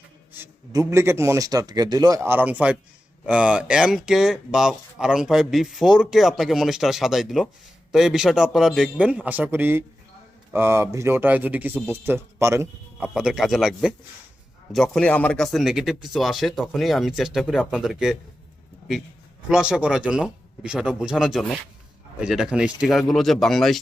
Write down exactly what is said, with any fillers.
Duplicate মনিস্টারকে দিল। আর one five M K বা আর one five B four কে আপনাকে মনিস্টার সাদাই দিল। তো এই বিষয়টা আপনারা দেখবেন, আশা করি ভিডিওটায় যদি কিছু বুঝতে পারেন আপনাদের কাজে লাগবে। যখনই আমার কাছে নেগেটিভ কিছু আসে তখনই আমি চেষ্টা করি আপনাদেরকে খুলাসা করার জন্য, বিষয়টা বোঝানোর জন্য। এই যে দেখেন স্টিকারগুলো যে বাংলা